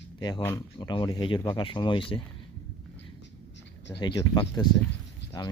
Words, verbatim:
তো এখন মোটামুটি খেজুর পাকার সময় হয়েছে, তো খেজুর পাকতেছে।